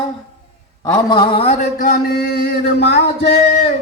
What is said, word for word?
আমার গানের মাঝে